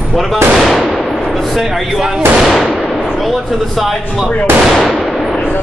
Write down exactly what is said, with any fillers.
What about, let's say, are you on, roll it to the side slow.